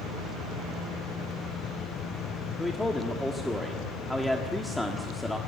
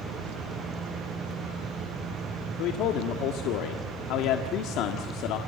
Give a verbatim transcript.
So he told him the whole story, how he had three sons who set off